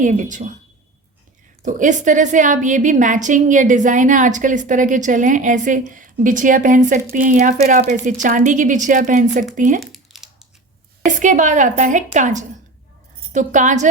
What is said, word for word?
ये बिच्छू। तो इस तरह से आप ये भी मैचिंग या डिज़ाइन है आजकल इस तरह के चले हैं, ऐसे बिछिया पहन सकती हैं या फिर आप ऐसे चांदी की बिछिया पहन सकती हैं। इसके बाद आता है काजल। तो काजल